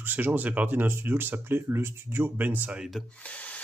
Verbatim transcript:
Tous ces gens faisaient partie d'un studio qui s'appelait le studio Benside.